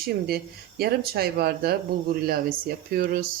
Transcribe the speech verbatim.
Şimdi yarım çay bardağı bulgur ilavesi yapıyoruz.